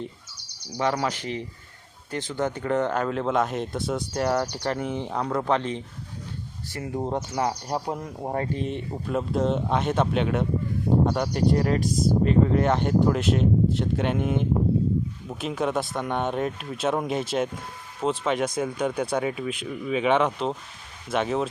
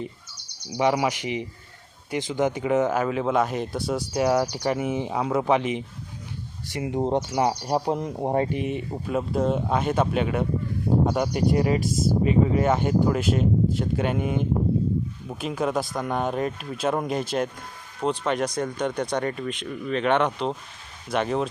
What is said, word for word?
बारमाशी ते सुद्धा तिकडं ॲवेलेबल आहे. तसंच त्या ठिकाणी आम्रपाली, सिंधू, रत्ना ह्या पण व्हरायटी उपलब्ध आहेत आपल्याकडं. आता त्याचे रेट्स वेगवेगळे आहेत. थोडेसे शेतकऱ्यांनी बुकिंग करत असताना रेट विचारून घ्यायचे आहेत. पोच पाहिजे असेल तर त्याचा रेट विश वेगळा राहतो. जागेवर